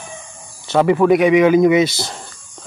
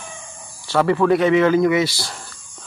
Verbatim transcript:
Sabi po ni kaibigan ninyo guys,